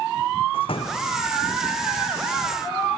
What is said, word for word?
(no speech)